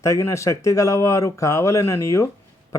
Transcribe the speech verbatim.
తగిన శక్తి గలవారు కావలెననియు